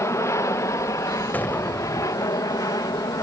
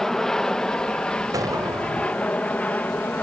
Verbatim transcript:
(no speech)